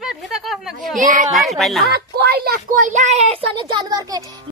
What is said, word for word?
भेदा करस ना गोरा कोयला कोयला ऐसा जानवर के